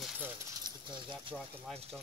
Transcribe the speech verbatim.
occur, because that brought the limestone